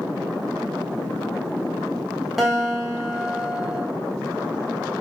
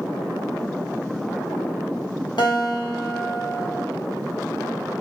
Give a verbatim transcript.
(no speech)